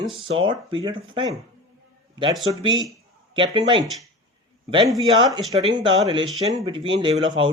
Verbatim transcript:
in short period of time. That should be kept in mind when we are studying the relation between level of output